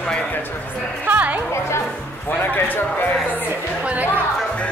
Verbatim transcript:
Hi. Wanna catch up, guys? Wanna catch up, guys?